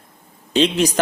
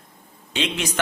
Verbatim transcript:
एक विस्तार